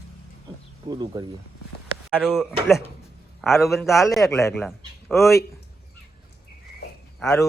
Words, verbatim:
પૂરું કરીએ. સારું લે, સારું બનતા હાલે એકલા એકલા. ઓય સારું